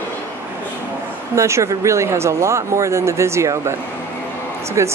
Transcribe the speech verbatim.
I'm not sure if it really has a lot more than the Vizio, but it's a good